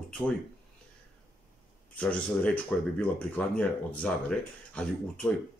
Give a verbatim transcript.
u toj, traže sad reč koja bi bila prikladnija od zavere, ali u toj